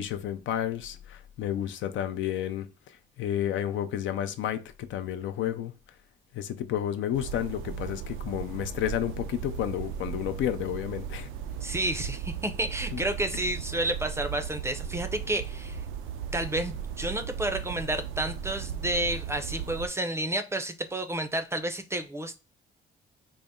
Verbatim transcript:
Age of Empires. Me gusta también, eh, hay un juego que se llama Smite, que también lo juego. Este tipo de juegos me gustan, lo que pasa es que como me estresan un poquito cuando, cuando uno pierde, obviamente. Sí, sí, creo que sí suele pasar bastante eso. Fíjate que tal vez yo no te puedo recomendar tantos de así juegos en línea, pero sí te puedo comentar, tal vez si te gusta